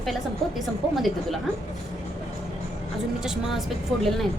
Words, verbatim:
पहिला संपव, ते संपव मग देते तुला. हां, अजून मी चष्मा स्पेक फोडलेला नाही.